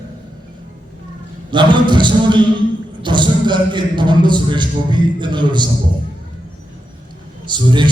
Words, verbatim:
നമ്മൾ തൃശ്ശൂരിൽ തൃശ്ശൂർക്കാർക്ക് എന്തുകൊണ്ട് സുരേഷ് ഗോപി എന്നുള്ളൊരു സംഭവം. സുരേഷ്